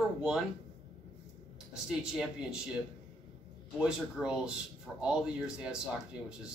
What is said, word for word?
Won a state championship, boys or girls, for all the years they had a soccer team, which is